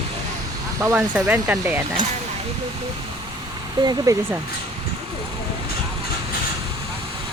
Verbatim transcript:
ป้าวันใส่แว่นกันแดดนะเป็นยังก็เป็นจังซั่น